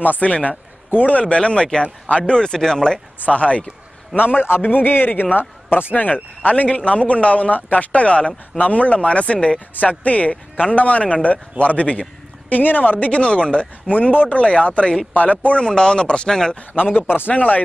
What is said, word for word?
മസിലിന് കൂടുതൽ ബലം വയ്ക്കാൻ അഡ്വേഴ്സിറ്റി നമ്മളെ സഹായിക്കും. നമ്മൾ അഭിമുഖീകരിക്കുന്ന പ്രശ്നങ്ങൾ അല്ലെങ്കിൽ നമുക്കുണ്ടാകുന്ന കഷ്ടകാലം നമ്മളുടെ മനസ്സിൻ്റെ ശക്തിയെ കണ്ടമാനം കണ്ട് വർദ്ധിപ്പിക്കും. ഇങ്ങനെ വർദ്ധിക്കുന്നത് കൊണ്ട് മുൻപോട്ടുള്ള യാത്രയിൽ പലപ്പോഴും ഉണ്ടാകുന്ന പ്രശ്നങ്ങൾ നമുക്ക് പ്രശ്നങ്ങളായി